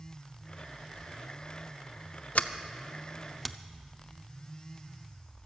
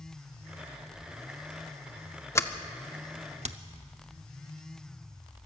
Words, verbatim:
(no speech)